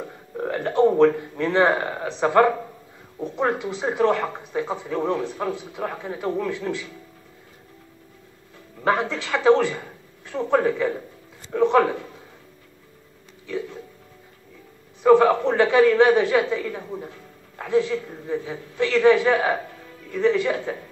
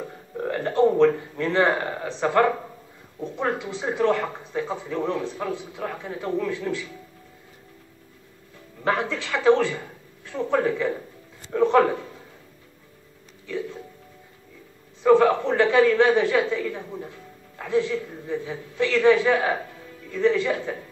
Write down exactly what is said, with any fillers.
الأول من السفر، وقلت وصلت روحك، استيقظت في اليوم يوم السفر وصلت روحك أنا تو مش نمشي، ما عندكش حتى وجهة. شنو نقول لك أنا؟ نقول لك سوف أقول لك لماذا جاءت إلى هنا، علاش جئت؟ فإذا جاء إذا جاءت